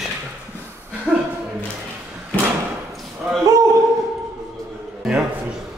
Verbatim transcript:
Ja?